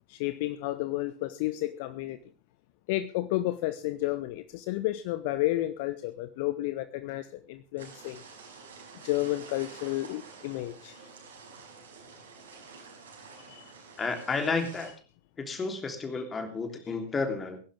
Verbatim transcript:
shaping how the world perceives a community. Take Oktoberfest in Germany. It's a celebration of Bavarian culture, but globally recognized and influencing German cultural image. I, I like that. It shows festivals are both internal